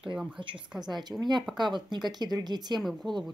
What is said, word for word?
что я вам хочу сказать. У меня пока вот никакие другие темы в голову